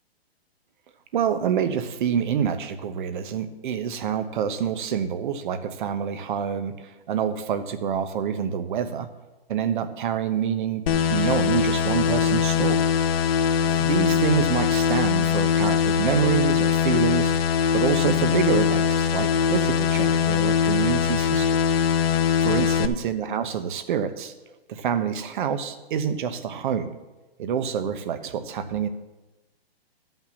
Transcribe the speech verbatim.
Well, a major theme in magical realism is how personal symbols like a family home, an old photograph, or even the weather can end up carrying meaning beyond just one person's story. These things might stand for a character's memories or feelings, but also for bigger events like political change or a community's history. For instance, in The House of the Spirits, the family's house isn't just a home, it also reflects what's happening